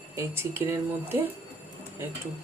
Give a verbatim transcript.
এই চিকেনের মধ্যে একটু